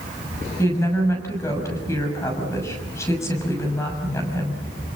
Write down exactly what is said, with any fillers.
He had never meant to go to Fyodor Pavlovitch. She had simply been laughing at him.